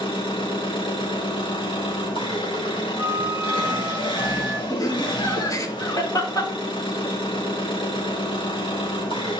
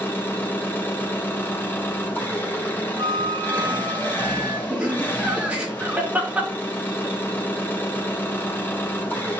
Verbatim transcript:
(no speech)